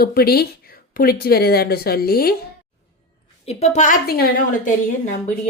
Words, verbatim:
எப்படி புளிச்சு வருதான்னு சொல்லி இப்போ பார்த்தீங்கன்னா உங்களுக்கு தெரியும் நம்பிடி